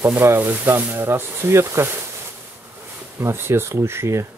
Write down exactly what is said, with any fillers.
Понравилась данная расцветка на все случаи